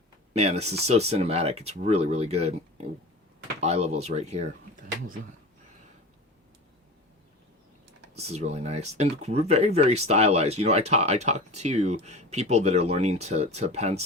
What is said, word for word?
Man, this is so cinematic. It's really, really good. Eye level's right here. What the hell is that? This is really nice and very, very stylized. You know, I talk I talk to people that are learning to to pencil.